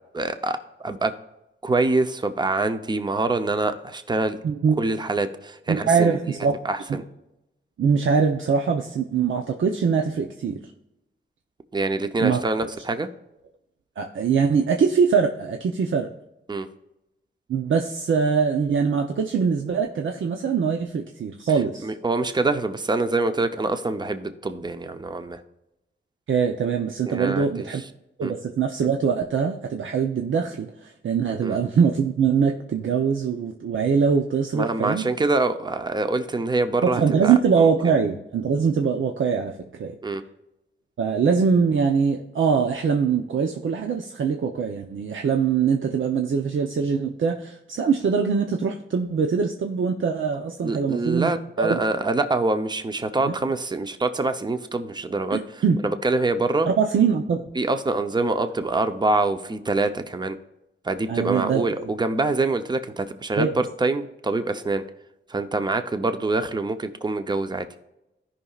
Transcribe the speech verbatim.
ابقى كويس وابقى عندي مهارة ان انا اشتغل مهم. كل الحالات. يعني مش حاسس ان عارف دي هتبقى بصراحة. احسن. مش عارف بصراحة، بس ما اعتقدش انها تفرق كتير. يعني الاتنين ما هيشتغل نفس اعتقدش. الحاجة. يعني اكيد في فرق، اكيد في فرق. امم. بس آه، يعني ما اعتقدش بالنسبة لك كدخل مثلا ان هو يفرق كتير م- خالص. هو مش كدخل، بس انا زي ما قلت لك انا اصلا بحب الطب يعني نوعا ما. اوكي تمام، بس انت يعني انا ما برضو بتحب عنديش. الطب، بس في نفس الوقت وقتها هتبقى حابب الدخل، لان هتبقى امم. المفروض منك تتجوز و- وعيلة ما وتصرف، ما فاهم؟ عشان كده قلت ان هي بره فانت لازم هتبقى تبقى ممتعة. واقعي، انت لازم تبقى واقعي على فكرة. امم. فلازم يعني اه احلم كويس وكل حاجه، بس خليك واقعي. يعني احلم ان انت تبقى ماكسيلو فيشيال سيرجن وبتاع، بس لا مش لدرجه ان انت تروح طب تدرس طب وانت اصلا هيبقى المفروض ان انت لا تتجوز. أنا أنا- لا هو مش مش هتقعد خمس، مش هتقعد سبع سنين في طب، مش الدرجات دي. انا بتكلم هي بره. اربع سنين اعتقد. في اصلا انظمه اه بتبقى اربعه وفي ثلاثه كمان. فدي بتبقى يعني ده معقوله، وجنبها زي ما قلت لك انت هتبقى شغال طيب بس. بارت تايم طبيب اسنان. فانت معاك برضو دخل وممكن تكون متجوز عادي.